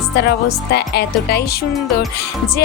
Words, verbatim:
রাস্তার অবস্থা এতটাই সুন্দর যে